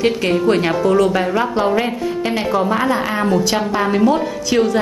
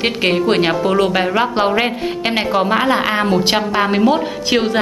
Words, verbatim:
Thiết kế của nhà Polo by Ralph Lauren. Em này có mã là A một trăm ba mươi mốt, chiều dài